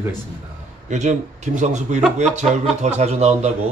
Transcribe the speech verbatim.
있습니다. 요즘 김성수 브이로그에 제 얼굴이 더 자주 나온다고